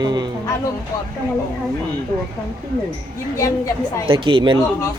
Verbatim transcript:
อารมณ์กอดกันเลยนะคะตัวครั้งที่หนึ่งยิ้มแย้มแจ่มใสตะกี้มัน